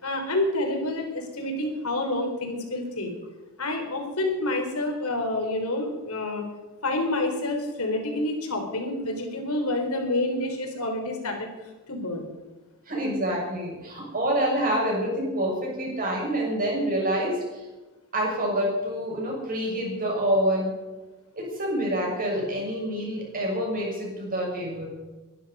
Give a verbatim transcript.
Uh, I'm terrible at estimating how long things will take. I often myself, uh, you know, uh, find myself frenetically chopping vegetable when the main dish is already started to burn. Exactly. Or I'll have everything perfectly timed and then realized I forgot to, you know, preheat the oven. It's a miracle any meal ever makes it to the table.